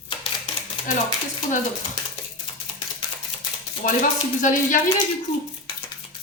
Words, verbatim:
Alors, qu'est-ce qu'on a d'autre? On va aller voir si vous allez y arriver du coup.